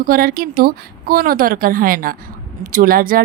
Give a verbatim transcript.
করার কিন্তু কোনো দরকার হয় না। চুলার জাল